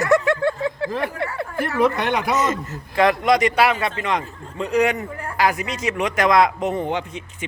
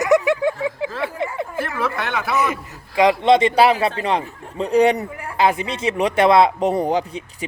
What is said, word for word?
คลิปรถไถละท่อนก็รอติดตามครับพี่น้องมืออื่นอาจสิมีคลิปรถแต่ว่าโบโหว่าสิ